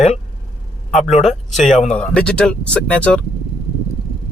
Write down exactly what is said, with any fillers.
Upload ചെയ്യാവുന്നതാണ്. Digital signature